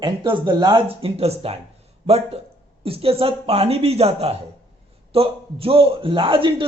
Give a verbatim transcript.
enters the large intestine, but इसके साथ पानी भी जाता है, तो जो लार्ज